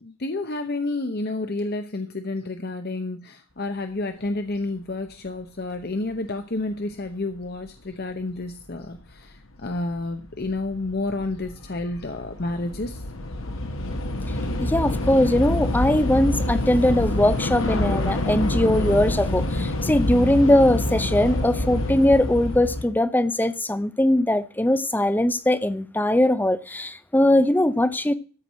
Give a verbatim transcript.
Do you have any, you know, real life incident regarding, or have you attended any workshops or any other documentaries have you watched regarding this, uh, uh, you know, more on this child uh, marriages? Yeah, of course. You know, I once attended a workshop in an N G O years ago. See, during the session, a fourteen year old girl stood up and said something that, you know, silenced the entire hall. Uh, you know what she